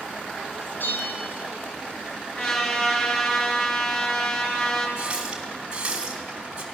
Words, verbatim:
(no speech)